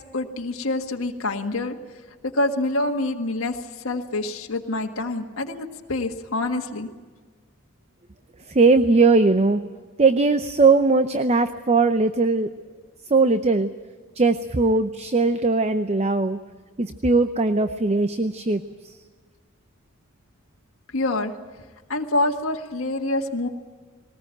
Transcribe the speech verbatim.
would teach us to be kinder because Milo made me less selfish with my time. I think it's space, honestly. Same here, you know. They give so much and ask for little, so little. Just food, shelter, and love. It's pure kind of relationships. Pure and fall for hilarious movies